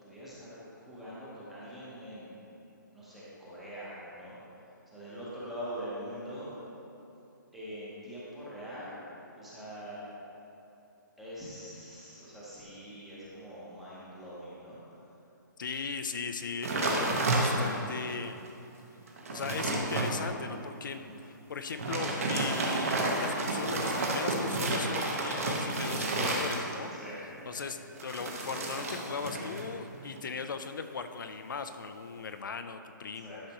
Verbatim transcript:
podrías estar jugando con alguien en, no sé, Corea, ¿no? O sea, del otro lado del mundo, eh, en tiempo real. O sea, es, o sea, sí, es como mind blowing, ¿no? Sí, sí, sí, es bastante, o sea, es interesante, ¿no? Porque, por ejemplo, eh, son de las primeras consolas ¿no? Entonces, lo- cuando antes jugabas tú y tenías la opción de jugar con alguien más, con algún hermano, tu primo,